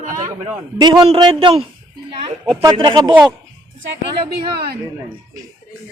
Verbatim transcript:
Bihon red dong. Upat na kabuok. Sa kilo bihon.